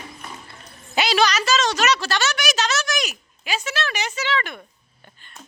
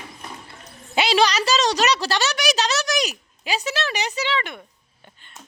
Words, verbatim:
ఏ నువ్వు అంతా చూడకు దబదబ్బ దబదబ్బ వేస్తూనే ఉండు వేస్తూనే ఉండు